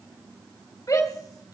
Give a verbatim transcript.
Peace.